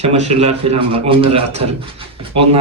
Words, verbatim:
Çamaşırlar falan var. Onları atarım. Onlar